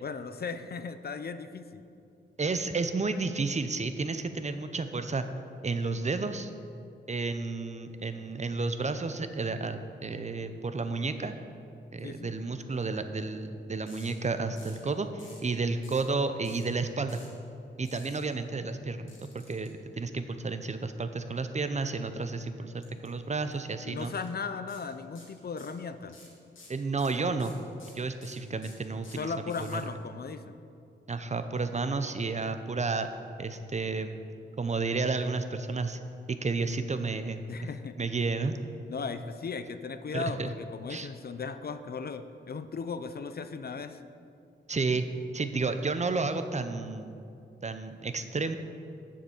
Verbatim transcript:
Bueno, no sé, está bien difícil. Es, es muy difícil, sí. Tienes que tener mucha fuerza en los dedos, en, en, en los brazos, eh, eh, por la muñeca, Sí, eh, sí. del músculo de la, del- de la muñeca hasta el codo, y del codo y de la espalda. Y también obviamente de las piernas, ¿no? Porque te tienes que impulsar en ciertas partes con las piernas, en otras es impulsarte con los brazos y así, No ¿no? usas nada, nada, ningún tipo de herramienta. Eh, no, yo no. Yo específicamente no Solo utilizo a puras ninguna manos, herramienta. como dicen. Ajá, puras manos y a pura, este, como dirían algunas personas, y que Diosito me, me guíe, No, hay, pues sí, hay que tener ¿no? cuidado porque como dicen, son de esas cosas que solo, es un truco que solo se hace una vez. Sí, sí, digo, yo no lo hago tan, tan extremo,